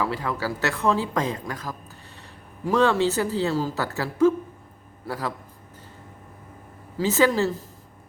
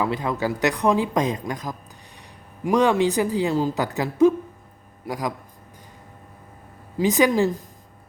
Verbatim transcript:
ไม่เท่ากันแต่ข้อนี้แปลกนะครับเมื่อมีเส้นทะแยงมุมตัดกันปุ๊บนะครับมีเส้นหนึ่ง